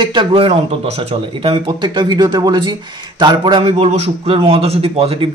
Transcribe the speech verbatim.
প্রত্যেকটা গ্রহের অন্তর্দশা চলে, এটা আমি প্রত্যেকটা ভিডিওতে বলেছি। তারপরে আমি বলবো শুক্রের মহাদশা যদি পজিটিভ